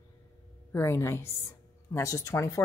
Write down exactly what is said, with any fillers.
Very nice. And that's just twenty-four